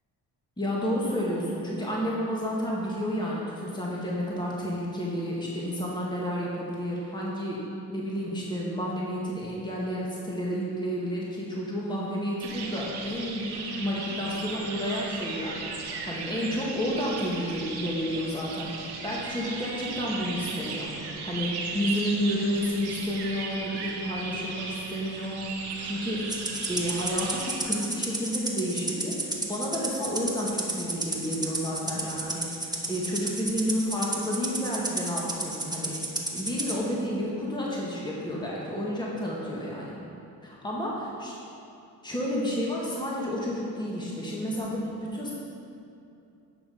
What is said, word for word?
Ya doğru söylüyorsun. Çünkü anne baba zaten biliyor yani sosyal medya ne kadar tehlikeli, işte insanlar neler yapabilir, hangi ne bileyim işte mahremiyetini engelleyen sitelere yükleyebilir ki çocuğun mahremiyeti burada en büyük manipülasyona uğrayan şey yani. Hani en çok oradan tehlike yayılıyor zaten. Belki çocuk gerçekten bunu istemiyor. Hani yüzünün görünmesini istemiyor, ne bileyim paylaşılmak istemiyor. Çünkü e, hayatı çok kritik şekilde de değişebilir. Bana da mesela o yüzden çok tehlikeli geliyor zaten yani. Hani, e, çocuk dediğin gibi farkında değil belki de ne yaptığını. Hani değil de o dediğin gibi kutu açılışı yapıyor belki. Oyuncak tanıtıyor yani. Ama ş- şöyle bir şey var sadece o çocuk değil işte. Şimdi mesela bu bütün